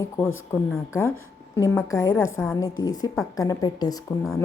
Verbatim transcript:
కోసుకున్నాక నిమ్మకాయ రసాన్ని తీసి పక్కన పెట్టేసుకున్నాను.